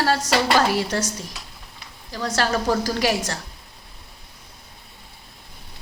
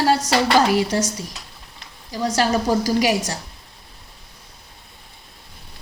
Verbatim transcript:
चव भारी येत असते, तेव्हा चांगलं परतून घ्यायचा.